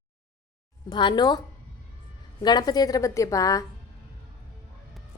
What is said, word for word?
ಭಾನು, ಗಣಪತಿ ಹತ್ರ ಬತ್ತೀಯಪ್ಪ?